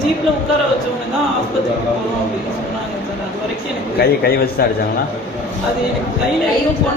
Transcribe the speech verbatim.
ஜீப்ல உட்கார வச்சவங்க தான் ஆஸ்பத்திரிக்கு போகணும் அப்படின்னு சொன்னாங்க சார். அது வரைக்கும் எனக்கு கை கை வச்சு அடிச்சாங்களா? அது எனக்கு கையில